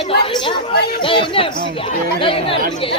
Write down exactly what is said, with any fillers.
என்ன